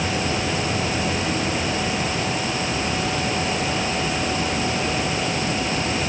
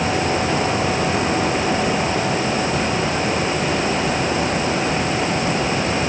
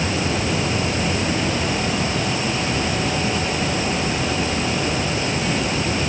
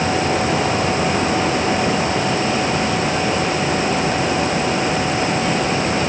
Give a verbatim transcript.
(no speech)